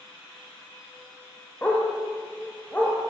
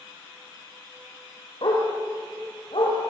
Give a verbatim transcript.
(no speech)